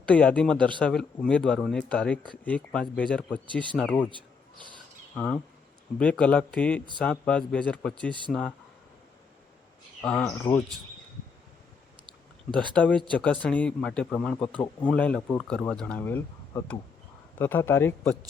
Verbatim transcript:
તો યાદીમાં દર્શાવેલ ઉમેદવારોને તારીખ એક પાંચ બે હજાર પચીસના રોજ બે કલાકથી સાત પાંચ બે હજાર પચીસના રોજ દસ્તાવેજ ચકાસણી માટે પ્રમાણપત્રો ઓનલાઈન અપલોડ કરવા જણાવેલ હતું તથા તારીખ પચીસ